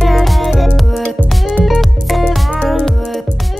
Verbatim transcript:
(no speech)